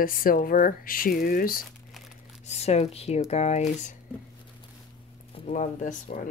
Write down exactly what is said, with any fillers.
The silver shoes. So cute, guys. I love this one.